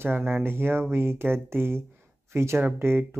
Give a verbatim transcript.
and here we get the feature update